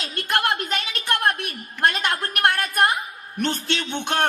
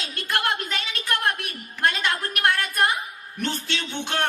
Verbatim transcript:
मी कवा बी जाईन आणि कवा बी मला दाबून मारायचं नुसती भूक